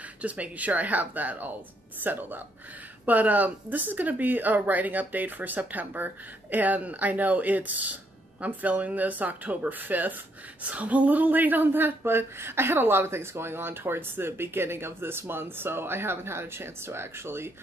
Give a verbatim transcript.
just making sure I have that all settled up. But um, this is going to be a writing update for September, and I know it's, I'm filming this October fifth, so I'm a little late on that, but I had a lot of things going on towards the beginning of this month, so I haven't had a chance to actually